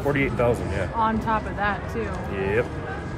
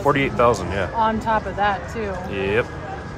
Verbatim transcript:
forty-eight thousand, yeah. On top of that, too. Yep.